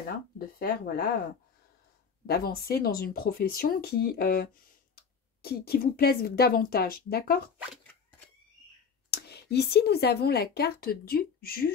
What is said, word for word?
hein, de faire, voilà, euh, d'avancer dans une profession qui, euh, qui, qui vous plaise davantage, d'accord? Ici, nous avons la carte du juge.